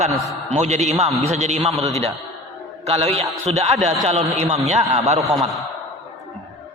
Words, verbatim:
mau jadi imam, bisa jadi imam atau tidak. Kalau ya, sudah ada calon imamnya, ah, baru qomat.